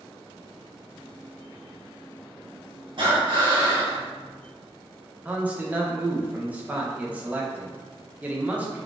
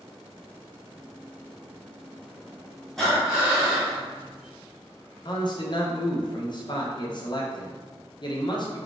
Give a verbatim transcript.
Hans did not move from the spot he had selected, yet he must